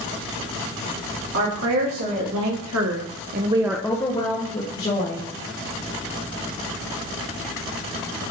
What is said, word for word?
Our prayers are at length heard, and we are overwhelmed with joy.